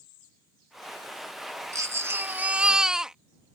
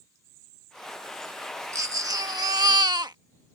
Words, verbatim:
(no speech)